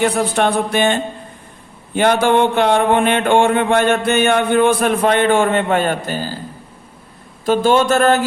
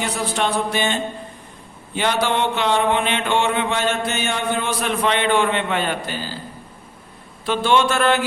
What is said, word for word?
के सब्सटेंस होते हैं, या तो वो कार्बोनेट और में पाए जाते हैं या फिर वो सल्फाइड और में पाए जाते हैं। तो दो तरह की